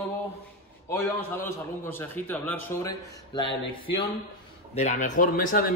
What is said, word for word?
Hoy vamos a daros algún consejito y hablar sobre la elección de la mejor mesa de